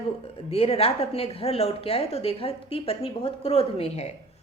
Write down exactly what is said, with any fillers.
देर रात अपने घर लौट के आए तो देखा कि पत्नी बहुत क्रोध में है।